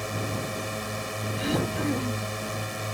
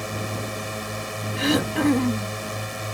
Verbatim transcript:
(no speech)